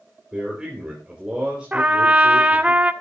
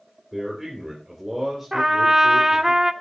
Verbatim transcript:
They are ignorant of laws that work for